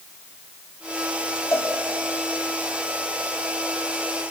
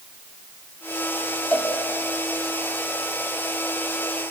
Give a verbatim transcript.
(no speech)